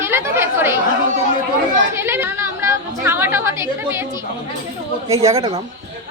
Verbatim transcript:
এই জায়গাটার নাম